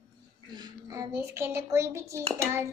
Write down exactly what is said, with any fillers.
अब इसके अंदर कोई भी चीज डाल